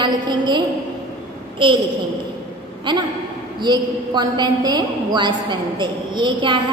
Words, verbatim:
क्या लिखेंगे, ए लिखेंगे, है ना। ये कौन पहनते हैं, बॉयज पहनते हैं। ये क्या है